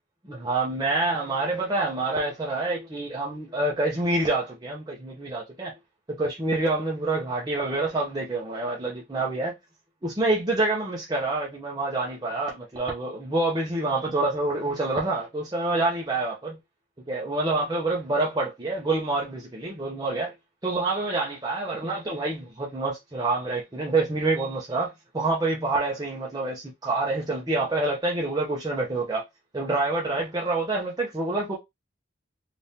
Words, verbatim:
हाँ मैं हमारे पता है हमारा ऐसा रहा है कि हम अ, कश्मीर जा चुके हैं, हम कश्मीर भी जा चुके हैं। तो कश्मीर का हमने पूरा घाटी वगैरह सब देखे हुए हैं, मतलब जितना भी है। उसमें एक दो जगह मैं मिस करा कि मैं वहां जा नहीं पाया, मतलब वो ऑब्वियसली वहां पे थोड़ा सा वो वो चल रहा था, तो उस समय मैं जा नहीं पाया वहां पर। ठीक है, वो मतलब वहां पे बर्फ बर्फ पड़ती है, गुलमार्ग बेसिकली गुलमार्ग है। तो वहां पे मैं जा नहीं पाया, वरना तो भाई बहुत मस्त रहा मेरा एक्सपीरियंस, कश्मीर में भी बहुत मस्त रहा। वहां पर भी पहाड़ ऐसे ही, मतलब ऐसी कार ऐसे चलती है यहाँ पे, ऐसा लगता है कि रोलर कोस्टर में बैठे हो क्या। जब ड्राइवर ड्राइव कर रहा होता है ऐसा लगता है रोलर